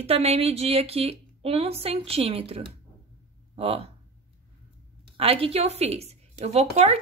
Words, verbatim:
E também medi aqui um centímetro, ó. Aí, o que que eu fiz? Eu vou cortar